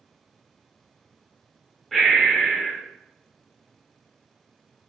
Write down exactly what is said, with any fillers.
(no speech)